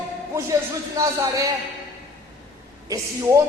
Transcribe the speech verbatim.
com Jesus de Nazaré. Esse homem